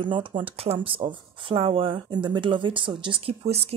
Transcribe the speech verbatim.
do not want clumps of flour in the middle of it, so just keep whisking.